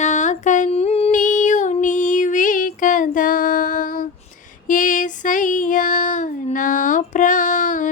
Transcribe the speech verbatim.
నా కన్నీయు నీవే కదా యేసయ్యా నా ప్రాణం